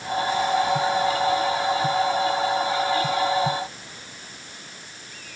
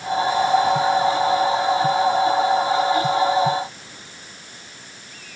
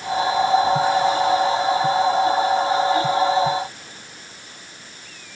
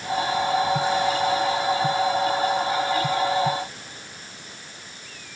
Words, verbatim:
(no speech)